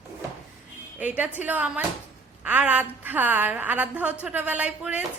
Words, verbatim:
এইটা ছিল আমার আরাধ্যার। আরাধ্যাও ছোটবেলায় পড়েছে।